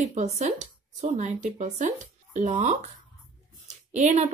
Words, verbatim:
percent. So ninety percent log A naught